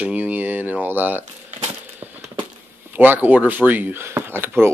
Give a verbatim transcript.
Union and all that. Or I could order for you. I could put a